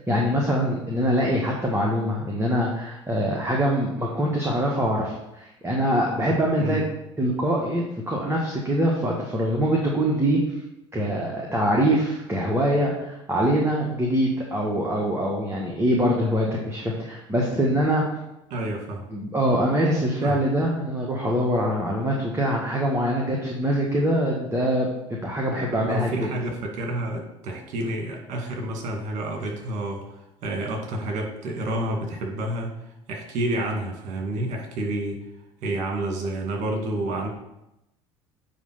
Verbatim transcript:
يعني مثلا ان انا الاقي حتى معلومه، ان انا آه، حاجه م- ما كنتش اعرفها واعرفها. يعني انا بحب اعمل زي مم. تلقائي تلقاء نفسي كده في وقت فراغي. ممكن تكون دي كتعريف كهوايه علينا جديد، او او او يعني ايه برضه هوايتك؟ مش فاهم. بس ان انا ايوه فاهم. اه امارس الفعل فاهم. ده، ان انا اروح ادور على معلومات وكده عن حاجه معينه جت في دماغي كده، ده بيبقى حاجه بحب لو اعملها في حاجة جدا. فاكرها تحكي لي آخر مثلا حاجة قريتها، آه، أكتر حاجة بتقراها بتحبها، احكي لي عنها، فاهمني؟ احكي لي هي عاملة ازاي. أنا برضو